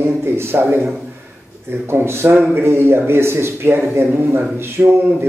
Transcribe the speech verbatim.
Y salen con sangre y a veces pierden una visión.